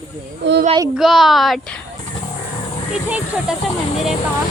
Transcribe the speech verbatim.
Oh my God. इथे एक छोटंसं मंदिर आहे पहा.